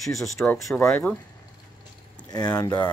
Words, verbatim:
She's a stroke survivor, and uh,